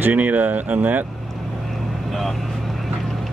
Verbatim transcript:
Do you need a, a net? No.